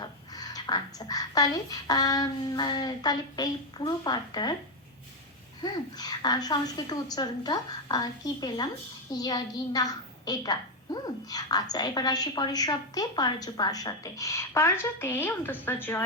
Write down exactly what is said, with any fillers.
আচ্ছা, তাহলে তাহলে এই পুরো পাঠটার হুম সংস্কৃত উচ্চারণটা কি পেলাম? ইয়াগিনা, এটা। হুম আচ্ছা, এবার আসি পরের শব্দে পারজু পাশাতে। পারজুতে অন্তস্থ জ